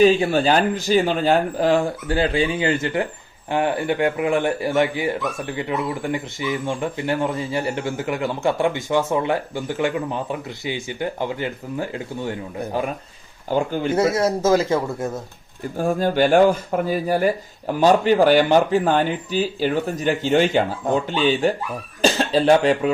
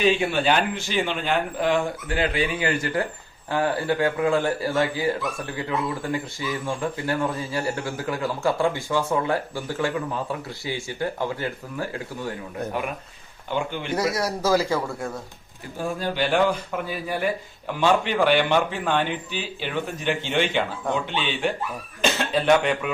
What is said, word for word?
ചെയ്യിക്കുന്നത് ഞാൻ കൃഷി ചെയ്യുന്നുണ്ട്. ഞാൻ ഇതിന്റെ ട്രെയിനിങ് കഴിച്ചിട്ട് ഇതിന്റെ പേപ്പറുകളെല്ലാം ഇതാക്കി സർട്ടിഫിക്കറ്റോട് കൂടി തന്നെ കൃഷി ചെയ്യുന്നുണ്ട്. പിന്നെ എന്ന് പറഞ്ഞു കഴിഞ്ഞാൽ എന്റെ ബന്ധുക്കളൊക്കെ നമുക്ക് അത്ര വിശ്വാസമുള്ള ബന്ധുക്കളെ കൊണ്ട് മാത്രം കൃഷി ചെയ്യിച്ചിട്ട് അവരുടെ അടുത്ത് നിന്ന് എടുക്കുന്നതിനുണ്ട്. അവരുടെ അവർക്ക് എന്ത് വിലക്കാണ് കൊടുക്കുന്നത്? ഇതെന്ന് പറഞ്ഞാൽ വില പറഞ്ഞു കഴിഞ്ഞാല് എം ആർ പി പറയാം. എം ആർ പി നാനൂറ്റി എഴുപത്തി അഞ്ച് രൂപ കിലോയ്ക്കാണ് ബോട്ടിൽ ചെയ്ത് എല്ലാ പേപ്പറുകളും